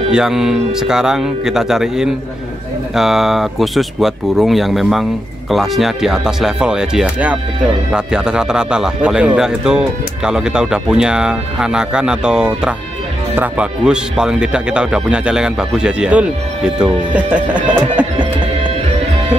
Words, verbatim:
Yang sekarang kita cariin uh, khusus buat burung yang memang kelasnya di atas level ya dia. Ya betul. Di atas rata-rata lah. Betul. Paling enggak itu kalau kita udah punya anakan atau terah terah bagus, paling tidak kita udah punya celengan bagus ya dia. Betul. Gitu.